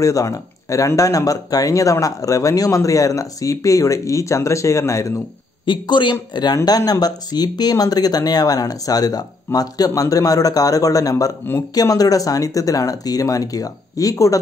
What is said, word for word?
ാണ്. രണ്ടാം നമ്പർ കഴിഞ്ഞ തവണ റവന്യൂ മന്ത്രിയായിരുന്ന സി പി ഐയുടെ ഇ ചന്ദ്രശേഖരനായിരുന്നു. ഇക്കുറിയും രണ്ടാം നമ്പർ സി പി ഐ മന്ത്രിക്ക് തന്നെയാവാനാണ് സാധ്യത. മറ്റ് മന്ത്രിമാരുടെ കാറുകളുടെ നമ്പർ മുഖ്യമന്ത്രിയുടെ സാന്നിധ്യത്തിലാണ് തീരുമാനിക്കുക. ഈ കൂട്ടത്തിൽ